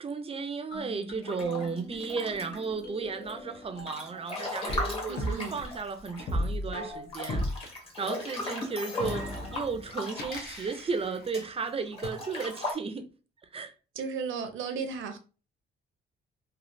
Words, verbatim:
中间因为这种毕业，然后读研当时很忙，然后在家工作，其实放下了很长一段时间。然后最近其实就又重新拾起了对他的一个热情，就是洛洛丽塔